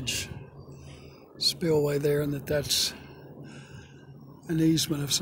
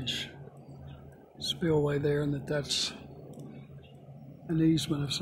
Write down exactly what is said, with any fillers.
spillway there, and that that's an easement of some